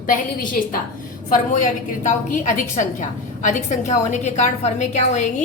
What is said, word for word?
पहली विशेषता, फर्मों या विक्रेताओं की अधिक संख्या। अधिक संख्या होने के कारण फर्में क्या होंगी,